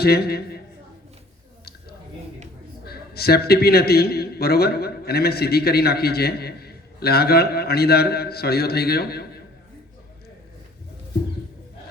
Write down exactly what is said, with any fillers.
છે safety pin હતી બરોબર, એને મેં સીધી કરી નાખી છે એટલે આગળ અણીદાર સળિયો થઈ ગયો।